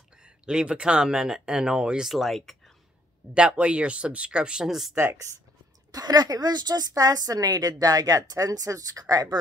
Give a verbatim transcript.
leave a comment, and always like. That way your subscription sticks. But I was just fascinated that I got ten subscribers.